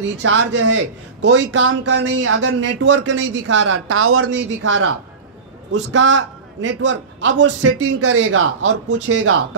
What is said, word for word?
recharge है, कोई काम का नहीं, अगर नेटवर्क नहीं दिखा रहा, टावर नहीं दिखा रहा उसका नेटवर्क, अब वो सेटिंग करेगा और पूछेगा